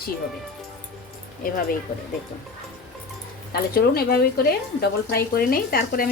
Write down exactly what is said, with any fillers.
বেশি হবে। এভাবেই করে দেখুন। তাহলে চলুন এভাবেই করে ডবল ফ্রাই করে নেই। তারপরে আমি